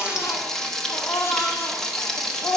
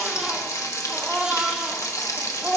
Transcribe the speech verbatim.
(no speech)